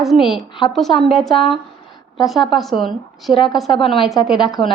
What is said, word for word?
आज मी हापूस आंब्याचा रसापासून शिरा कसा बनवायचा ते दाखवणार